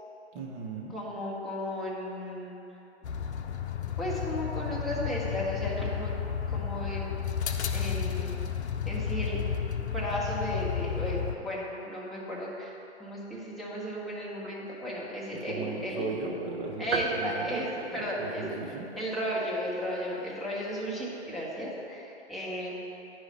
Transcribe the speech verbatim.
Ujú. como con, pues como con otras mezclas, o sea, no, no, como el, el, en sí el brazo de, de- eh, bueno, no me acuerdo cómo es que se llama ese nombre en el momento, bueno, es el, Como el, el el, rollo, algo así. epa, eso, perdón, El eso, sushi. el rollo, el rollo, el rollo de sushi, gracias. em,